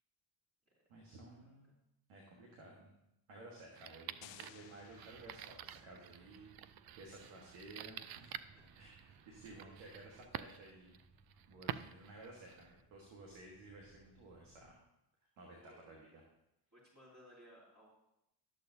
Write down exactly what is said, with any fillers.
Mas são é complicado. Mas vai dar certo, cara. Eu, cada vez mais eu quero ver as fotos dessa casa aí, ver essa churrasqueira. E se vão pegar essa festa aí. Boa, mas vai dar certo, cara. Eu torço por vocês e vai ser muito boa essa nova etapa da vida. Vou te mandando ali a, a